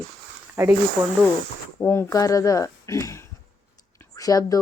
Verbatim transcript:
ಅಡಗಿಕೊಂಡು ಓಂಕಾರದ ಶಬ್ದ